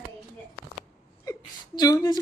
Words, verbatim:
Junior